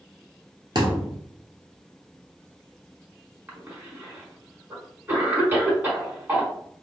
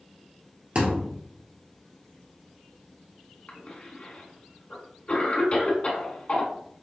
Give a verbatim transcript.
(no speech)